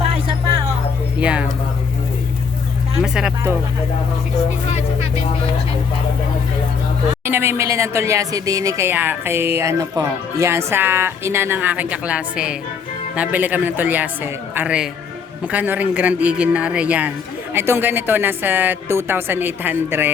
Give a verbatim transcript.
Pa, isa pa, oh. Yan. Masarap to. Ay, namimili ng tulyasi din kaya kay ano po. Yan, sa ina ng aking kaklase. Nabili kami ng tulyasi. Are. Magkano rin Grand Eagle na are yan. Itong ganito nasa two thousand eight hundred.